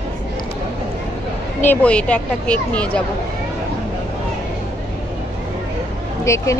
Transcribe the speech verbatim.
নেবো, এটা একটা কেক নিয়ে যাব, দেখে